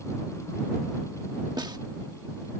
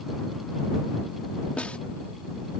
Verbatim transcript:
(no speech)